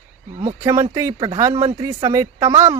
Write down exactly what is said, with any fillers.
मुख्यमंत्री, प्रधानमंत्री समेत तमाम